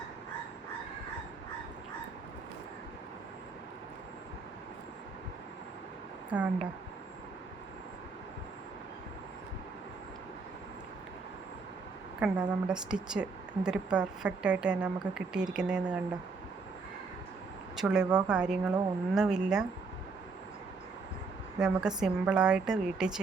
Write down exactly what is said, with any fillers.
വേണ്ട കണ്ടോ നമ്മുടെ സ്റ്റിച്ച് എന്തൊരു പെർഫെക്റ്റ് ആയിട്ട് തന്നെ നമുക്ക് കിട്ടിയിരിക്കുന്നതെന്ന് കണ്ടോ. ചുളിവോ കാര്യങ്ങളോ ഒന്നുമില്ല. ഇത് നമുക്ക് സിമ്പിളായിട്ട് വീട്ടിൽ